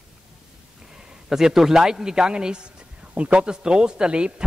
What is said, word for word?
dass er durch Leiden gegangen ist und Gottes Trost erlebt